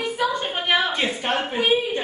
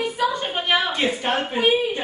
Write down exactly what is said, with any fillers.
Ils sont chez Monia. Qui escalpe? Oui.